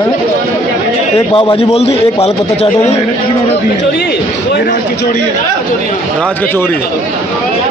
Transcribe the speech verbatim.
एक पाव भाजी बोल दी, एक पालक पत्ता चाट हो गई, राज कचौड़ी है, राज कचौड़ी